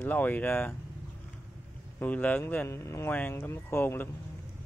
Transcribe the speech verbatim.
lòi ra, nuôi lớn lên nó ngoan, nó khôn lắm.